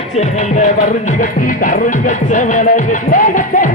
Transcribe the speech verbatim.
வருஞ்சி கட்டி கருங்கச்ச மேல